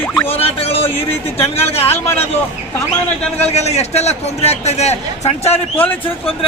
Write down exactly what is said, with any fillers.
ಹೋರಾಟಗಳು ಈ ರೀತಿ ಜನಗಳಿಗೆ ಹಾಳು ಮಾಡೋದು, ಸಾಮಾನ್ಯ ಜನಗಳಿಗೆಲ್ಲ ಎಷ್ಟೆಲ್ಲ ತೊಂದರೆ ಆಗ್ತಾ ಇದೆ, ಸಂಚಾರಿ ಪೊಲೀಸರಿಗೆ ತೊಂದರೆ